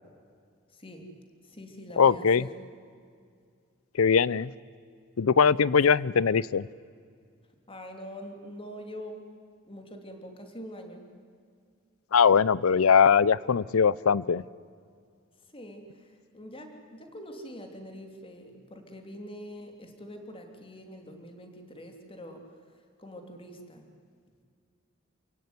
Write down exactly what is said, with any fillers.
Sí, sí, sí, la voy a Ok, hacer. qué bien, ¿eh? ¿Y tú cuánto tiempo llevas en Tenerife? Ay, no, no llevo mucho tiempo, casi un año. Ah, bueno, pero ya, ya has conocido bastante. Sí, ya, ya conocí a Tenerife porque vine, estuve por aquí en el dos mil veintitrés, pero como turista.